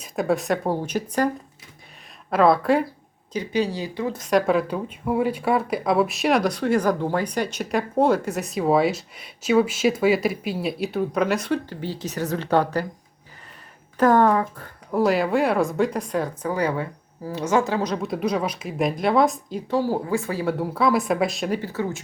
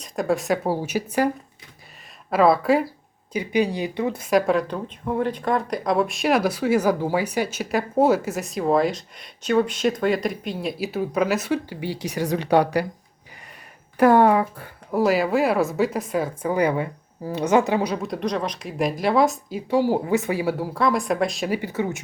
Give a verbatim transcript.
в тебе все вийде. Раки, терпіння і труд все перетруть, говорять карти. А взагалі на досугі задумайся, чи те поле ти засіваєш, чи взагалі твоє терпіння і труд принесуть тобі якісь результати. Так, леви, розбите серце, леви. Завтра може бути дуже важкий день для вас, і тому ви своїми думками себе ще не підкручуєте.